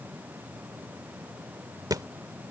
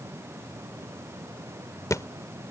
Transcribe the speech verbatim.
(no speech)